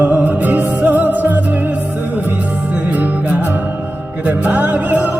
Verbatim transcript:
어디서 찾을 수 있을까 그대 마음